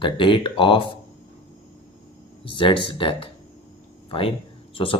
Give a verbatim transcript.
the date of Z's death. Fine. So